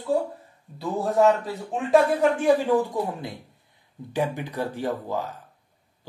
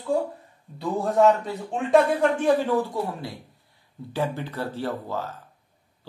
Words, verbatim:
को दो हजार रुपए से उल्टा क्या कर दिया विनोद को हमने डेबिट कर दिया हुआ।